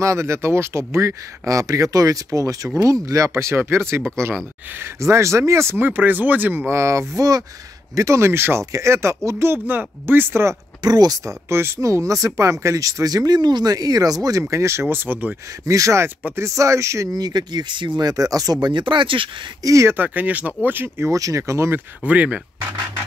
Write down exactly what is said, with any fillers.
надо для того, чтобы а, приготовить полностью грунт для посева перца и баклажана. Знаешь, замес мы производим а, в бетономешалке. Это удобно, быстро, просто. То есть, ну, насыпаем количество земли нужное и разводим, конечно, его с водой. Мешать потрясающе, никаких сил на это особо не тратишь. И это, конечно, очень и очень экономит время.